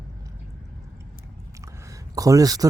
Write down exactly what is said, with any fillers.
콜레스테롤